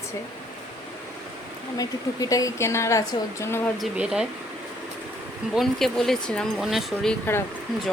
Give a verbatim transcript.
আমার একটু টুকিটাকি কেনার আছে, ওর জন্য ভাবছি বেরায়। বোনকে বলেছিলাম, বোনের শরীর খারাপ,